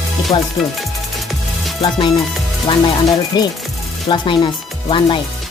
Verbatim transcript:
equals to plus minus one by under root three plus minus one by